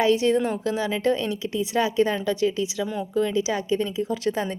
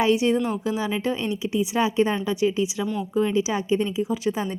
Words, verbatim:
Try ചെയ്ത് നോക്കുമെന്ന് പറഞ്ഞിട്ട് എനിക്ക് ടീച്ചർ ആക്കിയതാണ് കേട്ടോ. ടീച്ചറെ മോക്ക് വേണ്ടിയിട്ട് ആക്കിയത് എനിക്ക് കുറച്ച് തന്നിട്ട്